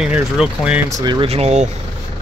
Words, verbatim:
Here's real clean, so the original